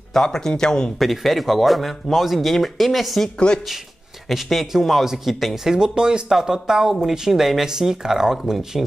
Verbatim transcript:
tá? Para quem quer um periférico agora, né? Um mouse gamer M S I Clutch. A gente tem aqui um mouse que tem seis botões, tal, tal, tal, bonitinho, da M S I, cara, ó que bonitinho.